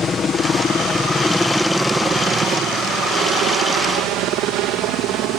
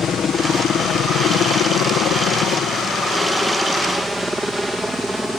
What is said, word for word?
(no speech)